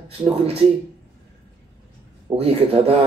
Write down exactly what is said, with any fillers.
Sinukulti. Ugi ketada